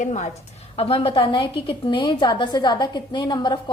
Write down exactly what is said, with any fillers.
मार्च। अब हमें बताना है कि कितने ज्यादा से ज्यादा कितने नंबर ऑफ